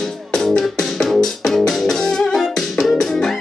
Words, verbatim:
(no speech)